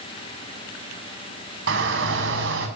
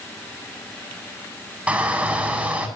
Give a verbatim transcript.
(no speech)